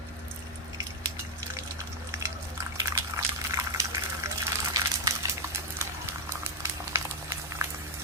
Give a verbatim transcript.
(no speech)